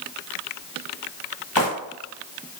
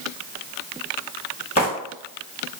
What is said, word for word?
(no speech)